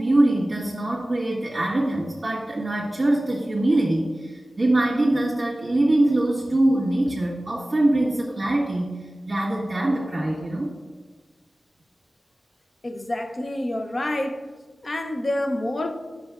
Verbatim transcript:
Beauty does not create the arrogance but nurtures the humility, reminding us that living close to nature often brings the clarity rather than the pride, you know. Exactly, you're right. And the more